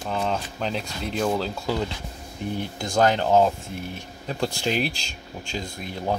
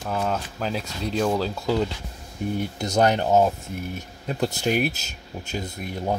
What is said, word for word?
Uh, my next video will include the design of the input stage, which is the long